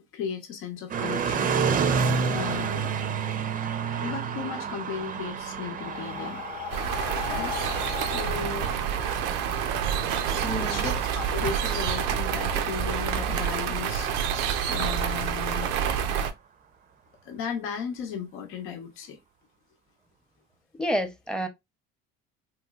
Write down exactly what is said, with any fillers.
creates a sense of connection. But too much complaining creates negativity again. So we shift focus away from gratitude and balance. Um, that balance is important, I would say. Yes, uh,